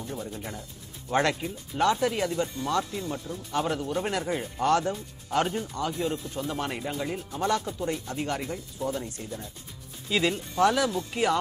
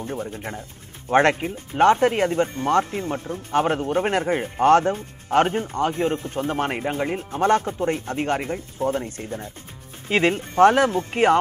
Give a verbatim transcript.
கொண்டு வருகின்றனர். வழக்கில் லாட்டரி அதிபர் மார்டின் மற்றும் அவரது உறவினர்கள் ஆதவ், அர்ஜுன் ஆகியோருக்கு சொந்தமான இடங்களில் அமலாக்கத்துறை அதிகாரிகள் சோதனை செய்தனர். இதில் பல முக்கிய